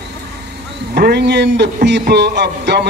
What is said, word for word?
bringing the people of Dominica